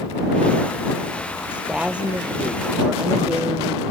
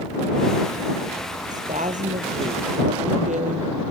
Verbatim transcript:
Five minutes, one a day.